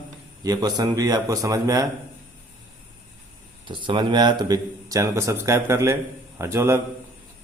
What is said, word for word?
ये क्वेश्चन भी आपको समझ में आया? तो समझ में आया तो चैनल को सब्सक्राइब कर ले, और जो लोग